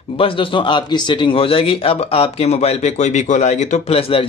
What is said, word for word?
बस दोस्तों आपकी सेटिंग हो जाएगी। अब आपके मोबाइल पे कोई भी कॉल आएगी तो फ्लैश लाइट